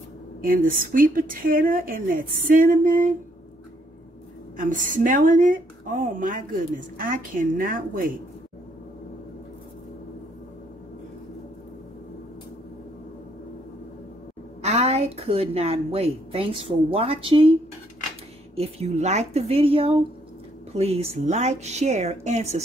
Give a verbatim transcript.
and the sweet potato and that cinnamon. I'm smelling it. Oh my goodness. I cannot wait. I could not wait. Thanks for watching. If you like the video, please like, share, and subscribe.